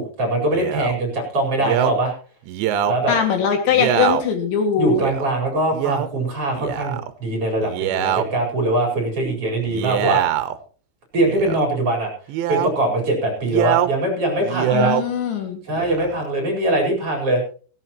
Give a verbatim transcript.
แต่มันก็ไม่ได้แพงจนจับต้องไม่ได้หรอกปะยาวแต่เหมือนเราก็ยังเอื้อมถึงอยู่อยู่กลางๆแล้วก็ความคุ้มค่าค่อนข้างดีในระดับเป็นการพูดเลยว่าเฟอร์นิเจอร์อีเกียนี่ดีมากกว่าเตียงที่เป็นนอนปัจจุบันอ่ะเป็นประกอบมาเจ็ดแปดปีแล้วยังไม่ยังไม่พังเลยใช่ยังไม่พังเลยไม่มีอะไรที่พังเลย